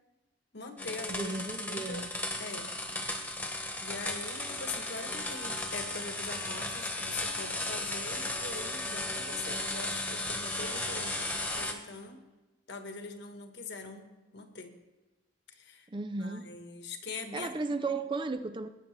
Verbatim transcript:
manter a dúvida. É. E aí, tipo assim, claro que tem projetos avulsos que você pode fazer, e você já então, talvez eles não, não quiseram manter. Uhum. Mas quem é Ela bem. apresentou o pânico também.